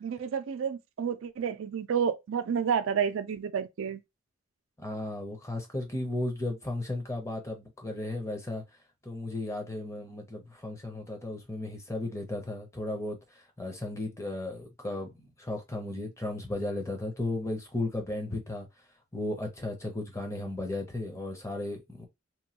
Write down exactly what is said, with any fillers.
ये सब चीजें होती रहती थी तो बहुत मजा आता था ये सब चीजें करके। हाँ, वो खासकर कि वो जब फंक्शन का बात आप कर रहे हैं वैसा, तो मुझे याद है, मैं मतलब फंक्शन होता था उसमें मैं हिस्सा भी लेता था थोड़ा बहुत। अ, संगीत अ, का शौक था मुझे, ड्रम्स बजा लेता था, तो मैं स्कूल का बैंड भी था। वो अच्छा अच्छा कुछ गाने हम बजाए थे और सारे